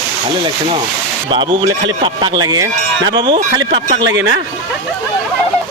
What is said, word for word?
ভালে লাগছে ন বাবু বোলে খালি পাপ্পাক লাগে না বাবু খালি পাপ্পাক লাগে না